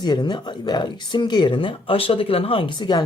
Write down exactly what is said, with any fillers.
yerine veya simge yerine aşağıdakilerin hangisi gelmektedir?